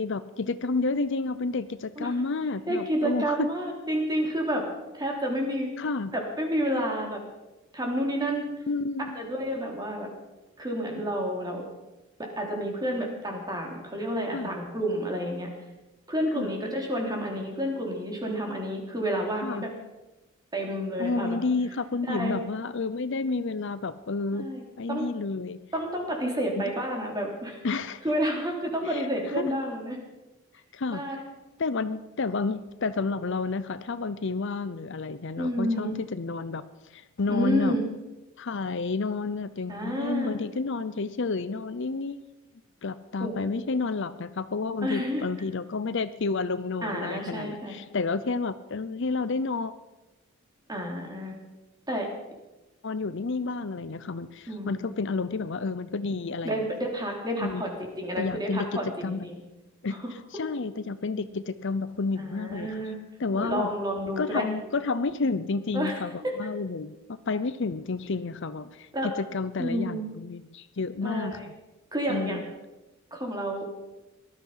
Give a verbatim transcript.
มีแบบกิจกรรมเยอะจริง ๆ เราเป็นเด็กกิจกรรมมาก เด็กกิจกรรมมาก จริง ๆ คือแบบแทบจะไม่มี ค่ะ แบบไม่มีเวลาแบบทำนู่นนี่นั่น อือาจม จะด้วยแบบว่าแบบ คือเหมือนเรา เราแบบอาจจะมีเพื่อนแบบต่าง ๆ เขาเรียกว่าอะไรคอะ ่ต่าะ งกลุ่ม อะไรอย่างเงี้ย เพื่อนกคลุ่่มะ นี้ก็จะชวนทำอันนี้ เพื่อนกลุ่มนี้จะชวนทำอันนี้ คือเวลาว่างค่นี่แบะ บเต็มเลโอ้ย ยค่ะแบบ ดีค่ะคุณใชหญิงแบบ่ ว่า เออ ไม่ได้มีเวลาแบบ เออ ใช่ ต้อง ไอ้นี่เลย ต้อง ต้องปฏิเสธไปบ้างอะแบบ คือเวลาว่างคือต้องปฏิเสธเคพื่่อนบ้างนะ ค่ะ ใช่ แต่มัน แต่บาง แต่สำหรับเรานะคะ ถ้าบางทีว่าง หรืออะไรอย่างเงี้ย อืเราก็ชอบที่ม จะนอนแบบ นอือนแบบม ไถ นอนแบบอย่างองี้ บางทีา ก็นอนเฉย ๆ นอนนิ่ง ๆ หลับตาโอ้ไป ไม่ใช่นอนหลับนะคะ เพราะว่าบางที บางทีเราก็ไม่ได้ฟีลอารมณ์นออา นอะไรขใชนาดนั้น ่ ๆ แต่ก็แค่แบบ เออ ให้เราได้นอน อา แต่ นอนอยู่นิ่ง ๆ บ้าง อะไรอย่างเงี้ยค่ะ มัน อืมันก็เป็นม อารมณ์ที่แบบว่า เออ มันก็ดี อะไรไดอ้ ย่างเงี้ย ได้พัก ได้พักอืม ผ่อนจริง ๆ อัแนนั้นคต่อยาือได้พักผกเป็นในกิ่อนจจกรรม ริง ใช่ ๆ แต่อยากเป็นเด็กกิจกรรมแบบคุณหมอิวา งมากเลยค่ะ แต่โอ้ ว่าลอง ลองดูก็ทก็ได้ ำ ก็ทำไม่ถึงจริง ๆ ค่ะ แบบว่า โอ้โฮ ไปไม่ถึงจริง ๆ อะค่ะ แบบแต่ กิจกรรมแต่อืละอย่าง ม มีเยอะใช่ มากค่ะ คือออยา่าง อย่าง ืม ของเรา